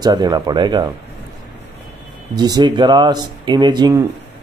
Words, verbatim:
देना पड़ेगा, जिसे ग्रास इमेजिंग